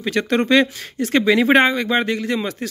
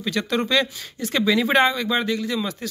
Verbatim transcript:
पचहत्तर रुपये। इसके बेनिफिट आप एक बार देख लीजिए। मस्तिष्क